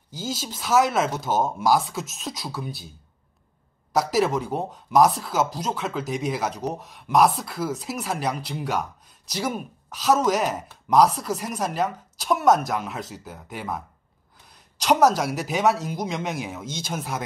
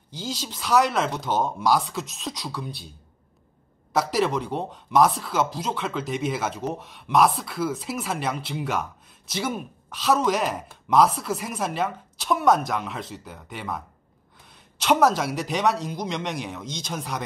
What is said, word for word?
이십사일 날부터 마스크 수출 금지 딱 때려버리고 마스크가 부족할 걸 대비해가지고 마스크 생산량 증가. 지금 하루에 마스크 생산량 천만 장 할 수 있대요. 대만. 천만 장인데 대만 인구 몇 명이에요? 이천사백